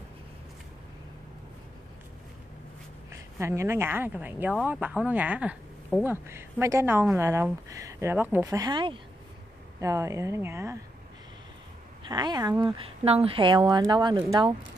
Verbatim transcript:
Làm như nó ngã nè các bạn, gió bão nó ngã à. Uống không? Mấy trái non là, là là bắt buộc phải hái. Rồi nó ngã. Hái ăn non khèo đâu ăn được đâu.